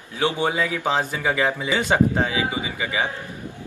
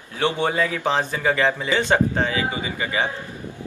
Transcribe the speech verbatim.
लोग बोल रहे हैं कि पाँच दिन का गैप मिल सकता है, एक दो दिन का गैप,